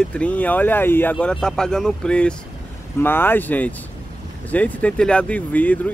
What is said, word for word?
letrinha, olha aí, agora tá pagando o preço. Mas, gente, a gente tem telhado de vidro